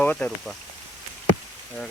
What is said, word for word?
होता है रुका